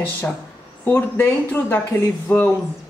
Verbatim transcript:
Fecha por dentro daquele vão